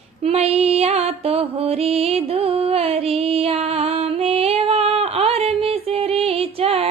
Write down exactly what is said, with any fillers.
मैया तोहरी दुअरिया मेवा और मिश्री चढ़